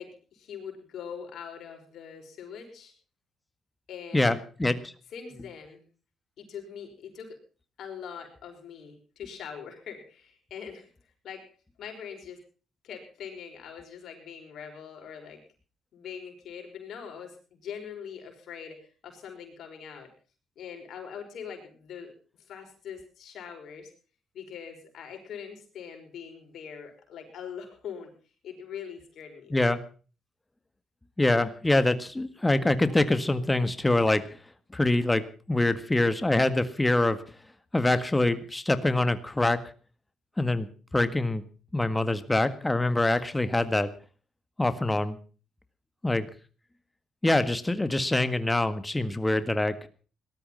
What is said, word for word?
like he would go out of the sewage. And Yeah, it since then, it took me it took a lot of me to shower. And like my parents just kept thinking I was just like being rebel or like being a kid, but no, I was genuinely afraid of something coming out. And I, I would say like the fastest showers, because I couldn't stand being there like alone. It really scared me. yeah. Yeah, yeah, that's I I could think of some things too, or like pretty like weird fears. I had the fear of of actually stepping on a crack and then breaking my mother's back. I remember I actually had that off and on. Like, yeah, just just saying it now, it seems weird that I